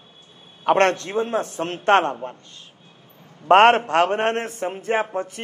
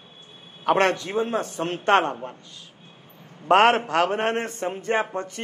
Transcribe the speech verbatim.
આપણા જીવનમાં સમતા લાવવાની છે. બાર ભાવનાને સમજ્યા પછી